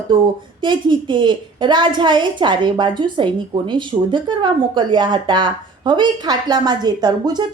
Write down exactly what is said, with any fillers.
હતો. તેથી તે રાજાએ ચારે બાજુ સૈનિકોને શોધ કરવા મોકલ્યા હતા. હવે ખાટલામાં જે તરબૂચ